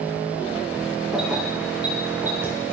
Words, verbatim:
(no speech)